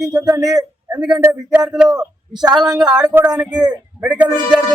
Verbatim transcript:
ఎందుకంటే విద్యార్థులు విశాలంగా ఆడుకోవడానికి మెడికల్ విద్యార్థులు